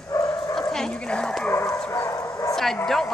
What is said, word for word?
Okay. And you're going to help your work through it. So I don't